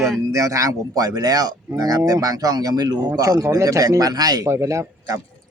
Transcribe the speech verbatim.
ส่วนแนวทางผมปล่อยไปแล้วนะครับแต่บางช่องยังไม่รู้ก็จะแบ่งปันให้ปล่อยไปแล้วกับ